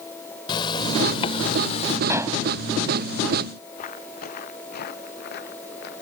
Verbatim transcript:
(no speech)